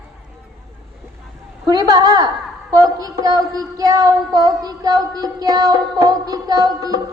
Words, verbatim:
খুৰী বাহা কৌকি কৌকি কেও কৌকি কৌকি কেও কৌকি কৌকি